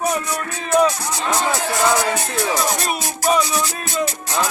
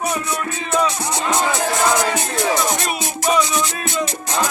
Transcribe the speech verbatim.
pueblo unido. Jamás será vencido. Si un pueblo unido.